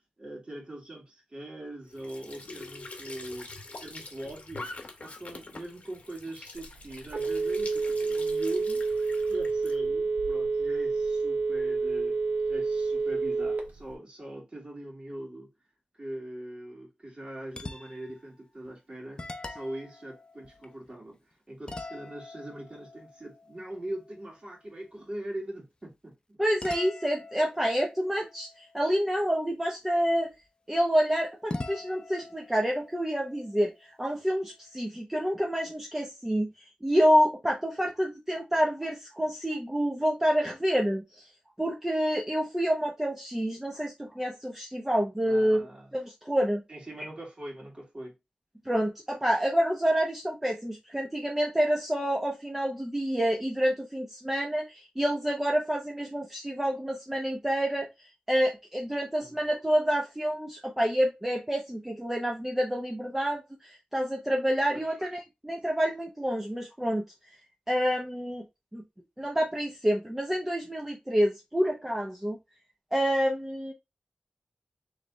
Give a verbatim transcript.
uh, ter aqueles jump scares ou, ou ser, muito, ser muito óbvio, mas com, mesmo com coisas de subir, às vezes é isso, e a série, pronto, é super, é super bizarro. Só, só tens ali um miúdo que, que já age de uma maneira diferente do que estás à espera, só isso já te põe desconfortável. Enquanto se calhar nas versões americanas tem de ser, não, miúdo, tem uma faca e vai correr. E... Pois é isso, é, é, pá, é tomates. Ali não, ali basta ele olhar. Pá, depois não te sei explicar, era o que eu ia dizer. Há um filme específico que eu nunca mais me esqueci e eu estou farta de tentar ver se consigo voltar a rever. Porque eu fui ao Motel X, não sei se tu conheces o festival de ah, filmes de terror. Sim, sim, mas nunca fui, mas nunca fui. Pronto, opá, agora os horários estão péssimos, porque antigamente era só ao final do dia e durante o fim de semana, e eles agora fazem mesmo um festival de uma semana inteira, uh, durante a semana toda há filmes, opá, e é, é péssimo, porque aquilo é na Avenida da Liberdade, estás a trabalhar, e eu até nem, nem trabalho muito longe, mas pronto, um, não dá para ir sempre. Mas em dois mil e treze, por acaso... Um,